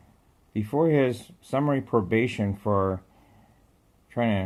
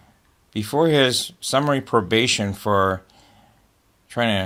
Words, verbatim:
Before his summary probation for trying